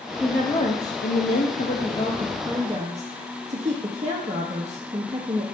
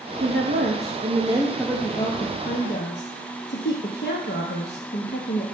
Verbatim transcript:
We had lunch and we then covered the elk with corn dogs to keep the cat robbers from pecking at